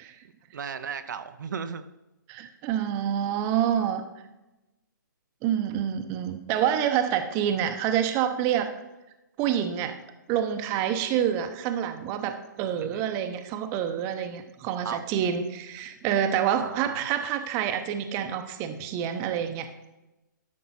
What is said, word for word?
น่าน่าเก่า อ๋ออืมอืมอืมแต่ว่าในภาษาจีนน่ะเขาจะชอบเรียกผู้หญิงอ่ะลงท้ายชื่ออ่ะข้างหลังว่าแบบเอออะไรเงี้ยคำว่าเอออะไรเงี้ยของภาเอาษาจีนเออแต่ว่าถ้าถ้าภาคไทยอาจจะมีการออกเสียงเพี้ยนอะไรอย่างเงี้ย